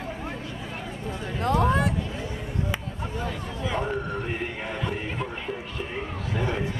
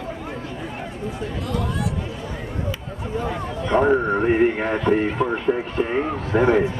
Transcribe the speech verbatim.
Carter leading at the first exchange. Nimitz